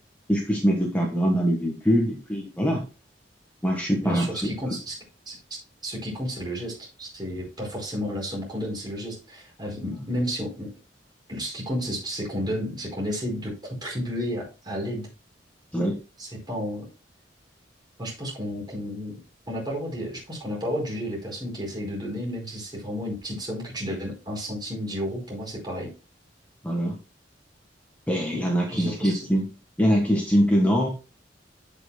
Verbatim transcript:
que je puisse mettre le carburant dans le véhicule, et puis voilà. Moi, je suis pas... Bien sûr, ce qui compte, ce qui compte, c'est le geste. C'est pas forcément la somme qu'on donne, c'est le geste. Même si on... Ce qui compte, c'est qu'on donne, c'est qu'on essaie de contribuer à, à l'aide. Oui. C'est pas en... Moi, je pense qu'on qu'on n'a pas le droit de... je pense qu'on n'a pas le droit de juger les personnes qui essayent de donner, même si c'est vraiment une petite somme, que tu donnes un centime, dix euros, pour moi, c'est pareil. Voilà. Mais il y en a qui, qui estiment, il y en a qui estiment que non.